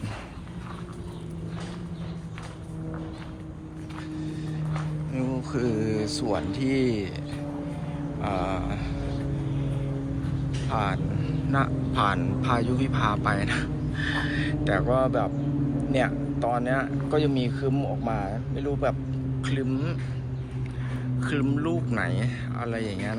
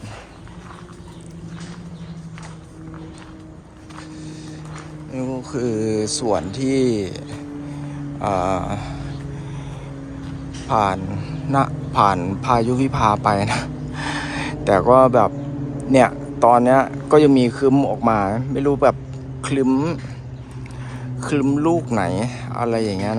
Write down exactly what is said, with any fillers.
นี่ก็คือส่วนที่ผ่านนะผ่านพายุวิภาไปนะแต่ก็แบบเนี่ยตอนเนี้ยก็ยังมีครึ้มออกมาไม่รู้แบบครึ้มครึ้มลูกไหนอะไรอย่างเงี้ย